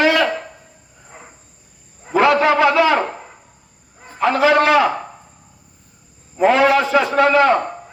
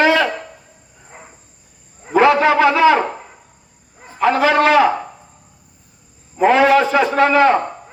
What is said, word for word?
गुराचा बाजार अनगरला मोहनलाल शासनानं